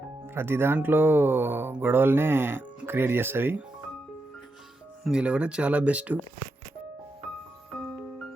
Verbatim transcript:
ప్రతి దాంట్లో గొడవలనే క్రియేట్ చేస్తుంది. వీళ్ళు కూడా చాలా బెస్ట్.